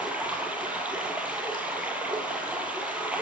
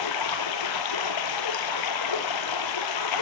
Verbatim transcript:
(no speech)